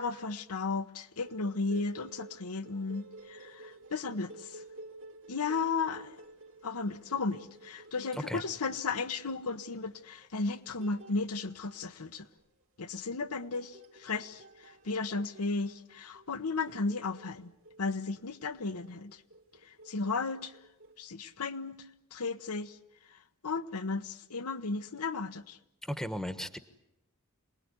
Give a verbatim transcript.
verstaubt, ignoriert und zertreten, bis ein Blitz. Ja, auch ein Blitz, warum nicht? Durch ein okay. kaputtes Fenster einschlug und sie mit elektromagnetischem Trotz erfüllte. Jetzt ist sie lebendig, frech, widerstandsfähig und niemand kann sie aufhalten, weil sie sich nicht an Regeln hält. Sie rollt, sie springt, dreht sich und wenn man es eben am wenigsten erwartet. Okay, Moment. Die